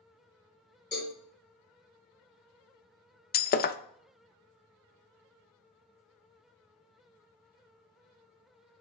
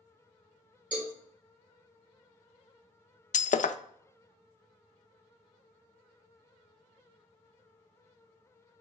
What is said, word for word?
(no speech)